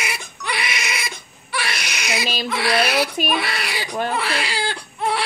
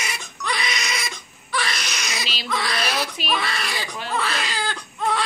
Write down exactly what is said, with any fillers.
Her name's Royalty. Royalty.